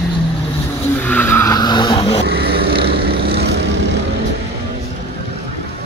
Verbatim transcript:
(no speech)